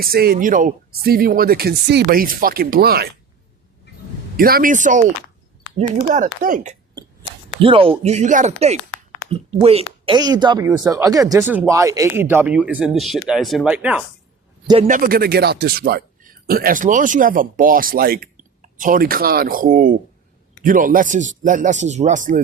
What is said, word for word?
saying, you know, Stevie Wonder can see, but he's fucking blind. You know what I mean? So you, you gotta think. You know, you, you gotta think. Wait, A E W is, again, this is why A E W is in the shit that it's in right now. They're never gonna get out this right. As long as you have a boss like Tony Khan who, you know, lets his, let, lets his wrestlers